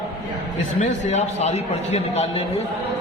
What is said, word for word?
इसमें से आप सारी पर्चियाँ निकाल लेंगे।